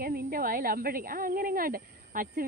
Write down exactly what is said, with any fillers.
നിന്റെ വായിൽ അമ്പഴേക്ക് ആ അങ്ങനെ കണ്ട് അച്ഛൻ